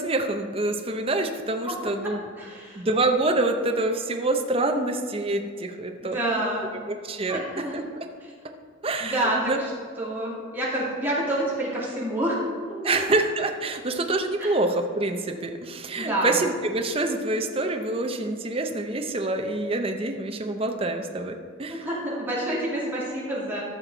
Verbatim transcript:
смехом, э, вспоминаешь, потому что, ну, два года вот этого всего, странностей этих, это ой, Да. вообще. Да, так Ну что я как я готова теперь ко всему. Ну, что тоже неплохо, в принципе. Спасибо Да. тебе большое за твою историю. Было очень интересно, весело, и я надеюсь, мы еще поболтаем с тобой. Большое тебе спасибо за